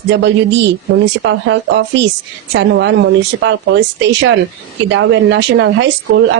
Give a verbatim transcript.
W D, Municipal Health Office, San Juan Municipal Police Station, Kidawen National High School at